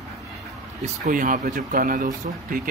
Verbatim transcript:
इसको यहाँ पे चिपकाना है दोस्तों, ठीक है।